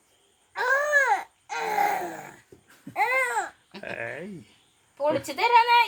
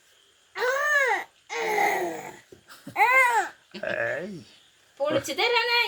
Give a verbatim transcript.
പൊളിച്ചു തരാനായി.